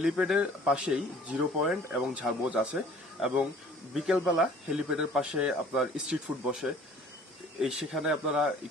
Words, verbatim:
হেলিপ্যাডের পাশেই zero point এবং ঝাড়বোঝ আছে এবং বিকেলবেলা হেলিপ্যাডের পাশে আপনার স্ট্রিট ফুড বসে। এই সেখানে আপনারা